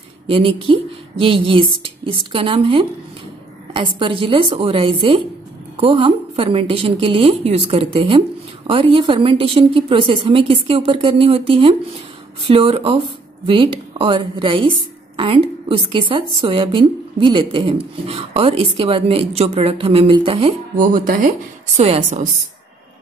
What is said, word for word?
यानी कि ये यीस्ट यीस्ट का नाम है एस्परजिलस ओराइजे को हम फर्मेंटेशन के लिए यूज करते हैं। और ये फर्मेंटेशन की प्रोसेस हमें किसके ऊपर करनी होती है? फ्लोर ऑफ व्हीट और राइस एंड उसके साथ सोयाबीन भी लेते हैं। और इसके बाद में जो प्रोडक्ट हमें मिलता है वो होता है सोया सॉस।